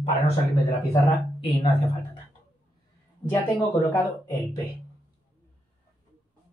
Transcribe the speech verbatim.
para no salirme de la pizarra y no hace falta tanto. Ya tengo colocado el P.